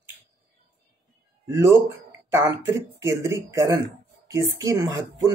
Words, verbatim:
लोकतांत्रिक केंद्रीकरण किसकी महत्वपूर्ण